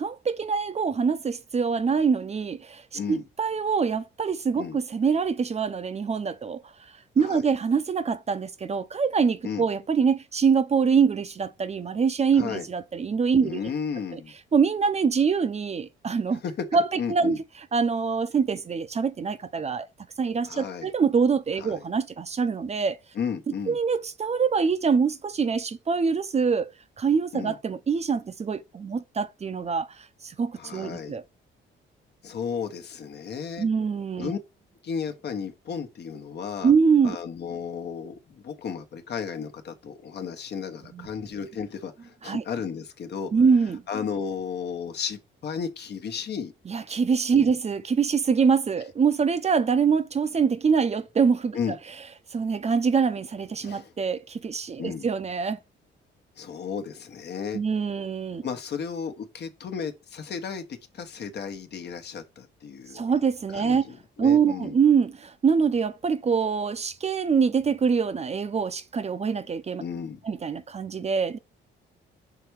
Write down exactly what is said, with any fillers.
完璧な英語を話す必要はないのに、失うん。敗をやっぱりすごくうん。責められてしまうので、日本だと。なのはい。で話せなかったんですけど、海外に行くとうん。やっぱりね、シンガポールイングリッシュだったり、マレーシアイングリッはい。シュだったり、インドイうングリッシュだったり、ーん。もうみんなね、自由にあの、完うんうん。璧なね、あの、センテンスで喋ってない方がたくさんいらっしゃって、はい。それでも堂々と英語をはい。話してらっしゃるので、うんうん。別にね、伝わればいいじゃん、もう少しね、失敗を許す寛容さがあっうん。てもいいじゃんってすごい思ったっていうのがすごく強いではい。す。そうですうね。文ーん。的にやっぱり日本っていうのうは、ーん。あの、僕もやっぱり海外の方とお話ししながら感じる点ってははい。あるんですけど、うーん。あの、失敗に厳しいっいや、厳ていうしいです。厳しすぎます。もうそれじゃあ誰も挑戦できないよって思うぐらい、うん。そうね、がんじがらめにされてしまって厳しいですうん。よね。そうですうね。ーん。ま、それを受け止めさせられてきた世代でいらっしゃったっていうそうですね。感じね。ううん、うん。ん。なのでやっぱりこう、試験に出てくるような英語をしっかり覚えなきゃいけまうん。みたいな感じで